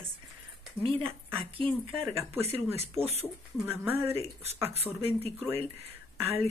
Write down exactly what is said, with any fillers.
Mira a quién cargas. Puede ser un esposo, una madre absorbente y cruel, al